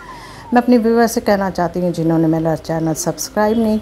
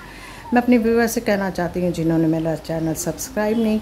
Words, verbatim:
मैं अपने व्यूअर से कहना चाहती हूँ जिन्होंने मेरा चैनल सब्सक्राइब नहीं